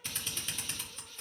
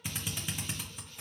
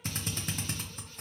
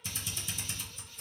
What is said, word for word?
(no speech)